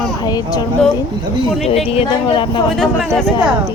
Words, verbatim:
আমার ভাইয়ের জন্মদিন। এদিকে দেখো রান্না বান্না করতেছে।